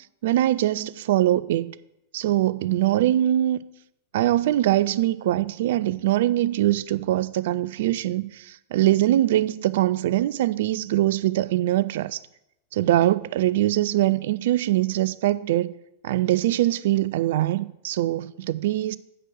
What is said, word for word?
when I just follow it. So, ignoring I often guides me quietly, and ignoring it used to cause the confusion. Listening brings the confidence, and peace grows with the inner trust. So, doubt reduces when intuition is respected and decisions feel aligned. So, the peace